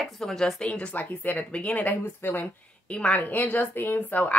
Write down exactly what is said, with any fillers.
was feeling Justine, just like he said at the beginning that he was feeling Imani and Justine. So